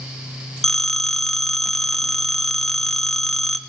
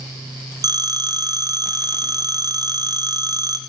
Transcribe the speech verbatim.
(no speech)